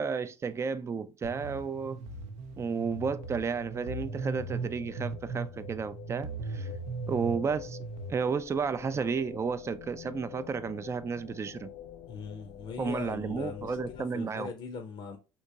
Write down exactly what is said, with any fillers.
استجاب وبتاع و... وبطل يعني، فاهم انت، خدها تدريجي، خف خف كده وبتاع وبس. هي بص بقى على حسب ايه، هو سك- سابنا فترة كان مصاحب ناس بتشرب، مم. هم وهي اللي علموه ال- فبدأ المشكلة في يكمل الحاجة معاهم. دي لما